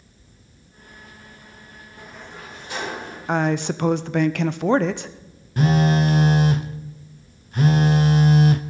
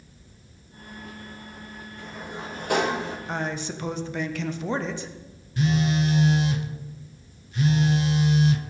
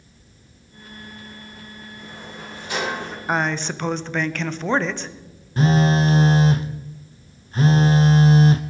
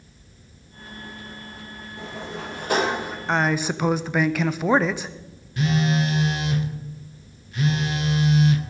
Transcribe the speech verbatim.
I suppose the bank can afford it.